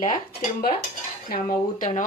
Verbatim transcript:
திரும்ப நாம் ஊற்றணும்.